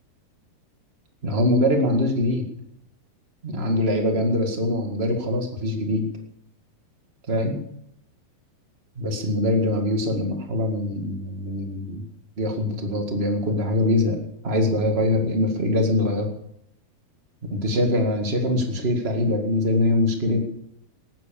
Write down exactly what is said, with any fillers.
هو المدرب ما عندوش جديد، عنده لعيبه جامده بس هو مدرب خلاص مفيش جديد. فاهم؟ بس المدرب لما بيوصل لمرحله من من بياخد بطولات وبيعمل كل حاجه بيزهق، عايز بقى يغير، اما الفريق لازم يغير. انت شايف، انا شايفها مش مشكله لعيبه دي زي ما هي مشكله